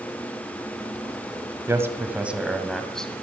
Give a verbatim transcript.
Yes, Professor Aronnax.